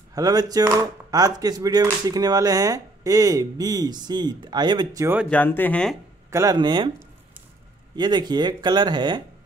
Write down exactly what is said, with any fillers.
Hello बच्चों, आज के इस वीडियो में सीखने वाले हैं ए बी सी। आइए बच्चों जानते हैं कलर नेम। ये देखिए कलर है